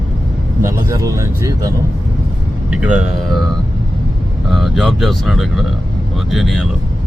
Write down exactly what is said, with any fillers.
నల్లజర్ల నుంచి తను ఇక్కడ జాబ్ చేస్తున్నాడు, ఇక్కడ వర్జీనియాలో.